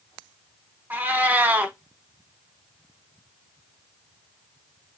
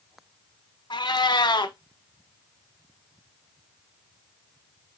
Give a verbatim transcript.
(no speech)